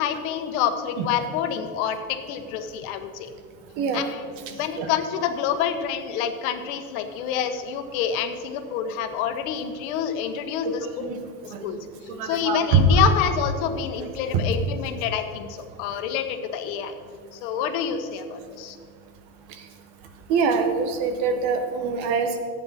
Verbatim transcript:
high paying jobs require coding or tech literacy, I would say. Yeah. And when it comes to the global trend, like countries like U S, U K, and Singapore have already introduced introduced the skill schools. So even India has also been implement- implemented, I think so, uh, related to the A I. So what do you say about this? Yeah, you said that the um, as